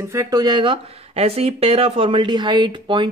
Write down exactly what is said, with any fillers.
Infect हो जाएगा। ऐसे ही पैरा फॉर्मल्डिहाइड पॉइंट